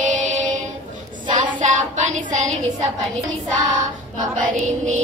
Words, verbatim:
sa sa pa ni sa ni sa pa ni sa ma pa rin ni